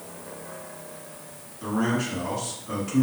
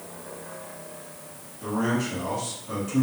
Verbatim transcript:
the ranch house, uh, two